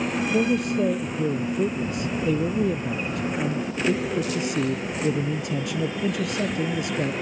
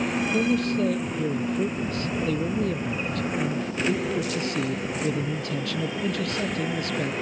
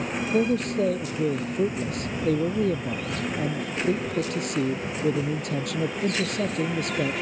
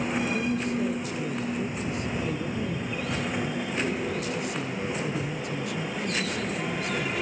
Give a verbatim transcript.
When we say we're fruitless, they will reinvent, and we wish to see with an intention of intersecting respect